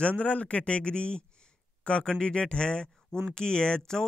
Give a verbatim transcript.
general category का candidate है उनकी एज